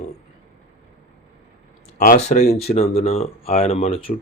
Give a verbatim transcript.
ఆశ్రయించినందున ఆయన మన చుట్టూ